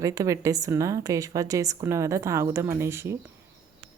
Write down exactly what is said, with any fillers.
అయితే పెట్టేస్తున్నా. Face wash చేసుకున్నా కదా తాగుదాం అనేసి.